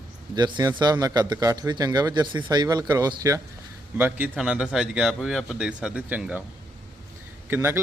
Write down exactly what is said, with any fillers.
ਜਰਸੀਆਂ ਹਿਸਾਬ ਨਾਲ ਕੱਦ ਕਾਠ ਵੀ ਚੰਗਾ ਵਾ। ਜਰਸੀ ਸਾਈਵਾਲ ਕ੍ਰੋਸ 'ਚ ਆ। ਬਾਕੀ ਥਣਾ ਦਾ ਸਾਈਜ਼ ਗੈਪ ਵੀ ਆਪਾਂ ਦੇਖ ਸਕਦੇ ਚੰਗਾ। ਕਿੰਨਾ